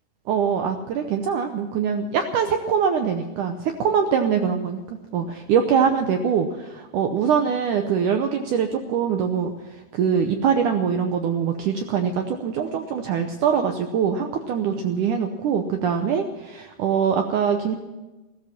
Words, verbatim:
어 아 그래 괜찮아. 뭐 그냥 약간 새콤하면 되니까. 새콤함 때문에 그런 거니까. 어 이렇게 하면 되고 어 우선은 그 열무김치를 쪼끔 너무 그 이파리랑 뭐 이런 거 너무 막 길쭉하니까 쪼끔 쫑쫑쫑 잘 썰어 가지고 한 컵 정도 준비해 놓고 그다음에 어 아까 김